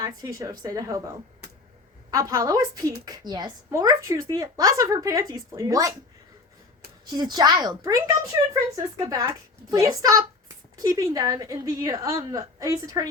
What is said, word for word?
He should have stayed a hobo. Apollo is Peak. Yes. More of Trucy. Less of her panties, please. What? She's a child. Bring Gumshoe and Francisca back. Please yes. stop keeping them in the um Ace Attorney